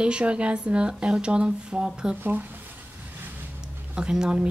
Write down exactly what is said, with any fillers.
Are you sure, guys? The Air Jordan four purple. Okay, now let me